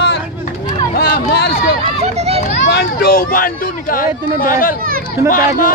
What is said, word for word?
हाँ मार इसको। वन टू वन टू निकाल। तुम्हें तुम्हें